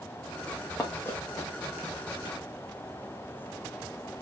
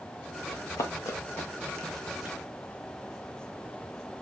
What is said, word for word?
(no speech)